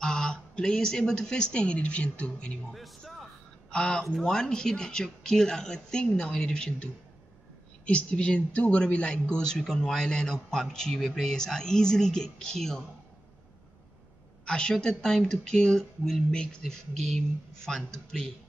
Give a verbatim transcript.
uh, player is able to face tank in the Division two anymore. Uh, one hit headshot kill are a thing now in the Division two. Is Division two gonna be like Ghost Recon Wildlands or P U B G where players are easily get killed? A shorter time to kill will make the game fun to play.